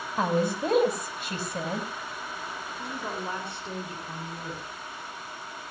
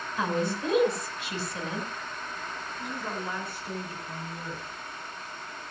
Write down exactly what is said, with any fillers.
How is this? She said. This is the last stage on the earth.